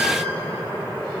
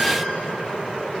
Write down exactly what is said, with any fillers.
(no speech)